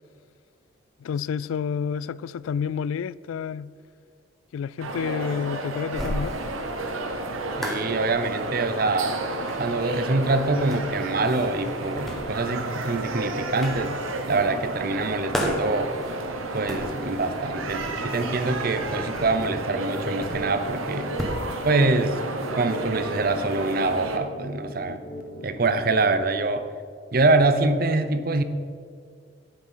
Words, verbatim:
Entonces eso, esas cosas también molestan, que la gente te trate tan mal. Sí, obviamente, o sea, cuando es un trato como que malo y por cosas insignificantes, la verdad que termina molestando pues bastante. Sí te entiendo que pues pueda molestar mucho, más que nada porque pues como tú lo dices era solo una hoja, pues no, o sea, qué coraje la verdad. Yo, yo la verdad siempre en ese tipo de